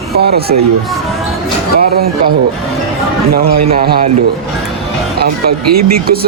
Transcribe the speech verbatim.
para sa iyo. Parang taho na may nahalo. Ang pag-ibig ko sa